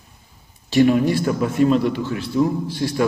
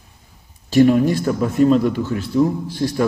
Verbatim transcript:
κοινωνεί στα παθήματα του Χριστού,